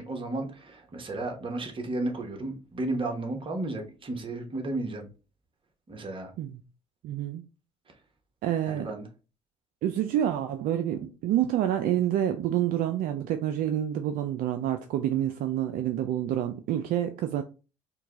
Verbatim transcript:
O zaman mesela ben o şirketi yerine koyuyorum. Benim bir anlamım kalmayacak. Kimseye hükmedemeyeceğim mesela. Hı hı. Yani Ee, ben Üzücü ya, böyle bir muhtemelen elinde bulunduran, yani bu teknoloji elinde bulunduran, artık o bilim insanını elinde bulunduran ülke kazanıyor